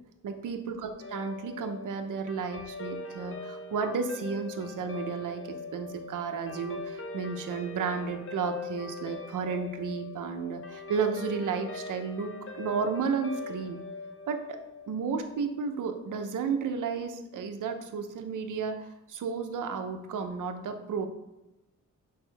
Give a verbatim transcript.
Like people constantly compare their lives with uh, what they see on social media, like expensive car, as you mentioned, branded clothes, like foreign trip, and luxury lifestyle look normal on screen. But most people do, doesn't realize is that social media shows the outcome, not the pro.